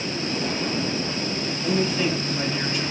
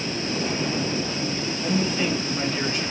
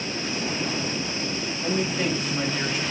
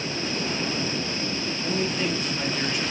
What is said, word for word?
Only things my dear child.